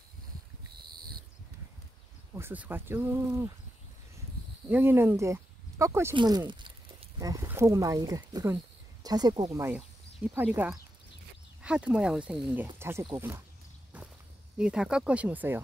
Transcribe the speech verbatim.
옥수수가 쭉. 여기는 이제 꺾어 심은 고구마. 이거, 이건 자색 고구마예요. 이파리가 하트 모양으로 생긴 게 자색 고구마. 이게 다 꺾어 심었어요.